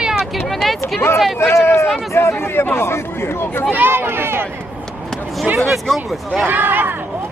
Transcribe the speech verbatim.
Кельменецький ліцей, хочемо з вами зробити. Чернівецька область? Так.